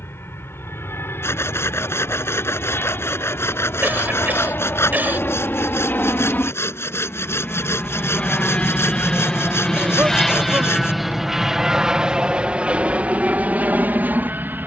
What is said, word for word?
(no speech)